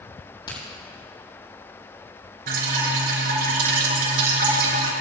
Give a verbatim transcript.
(no speech)